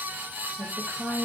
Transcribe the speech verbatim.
So the kind